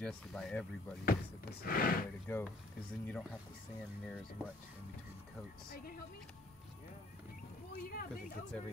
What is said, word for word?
suggested by everybody. They said this is the way to go, because then you don't have to sand near as much in between coats. Are you gonna help me? Yeah. Well, you got because it gets everything.